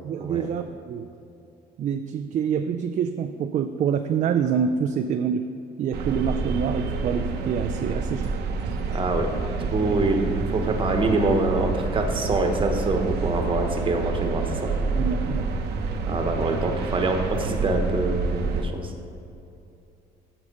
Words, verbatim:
Déjà, les tickets, il n'y a plus de tickets, je pense, pour, que, pour la finale, ils ont tous été vendus. Il n'y a que le marché noir et tu vois les tickets assez, assez chers. Ah oui, du coup, il faut préparer minimum entre quatre cents et cinq cents euros pour avoir un ticket au marché noir, c'est ça? Ah bah non, donc il fallait anticiper un peu les choses.